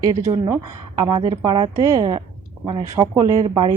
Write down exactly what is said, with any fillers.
এর জন্য আমাদের পাড়াতে মানে সকলের বাড়ি